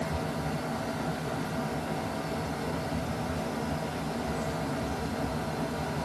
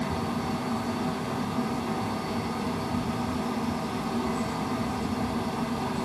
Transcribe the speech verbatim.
(no speech)